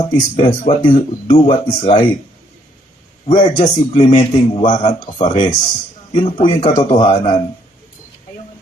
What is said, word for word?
what is best, what is do what is right. We are just implementing warrant of arrest. Yun po yung katotohanan.